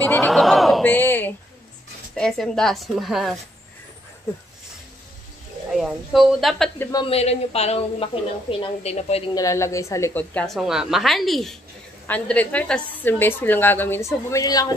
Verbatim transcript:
Pinili ko kape sa S M Dasma. Ayan. So, dapat diba meron yung parang makinang-kinang din na pwedeng nalalagay sa likod. Kaso nga, mahali. one hundred five, tapos yung best ko lang gagamitin. So, bumili lang ako